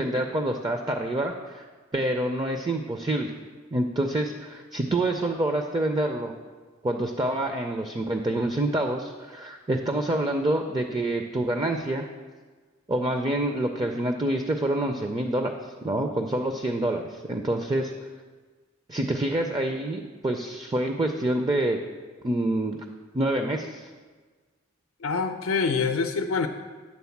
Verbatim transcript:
vender cuando está hasta arriba, pero no es imposible. Entonces, si tú eso lograste venderlo cuando estaba en los cincuenta y uno centavos, estamos hablando de que tu ganancia, o más bien lo que al final tuviste, fueron once mil dólares, ¿no? Con solo cien dólares. Entonces, si te fijas ahí, pues fue en cuestión de mmm, nueve meses. Ah, ok, es decir, bueno,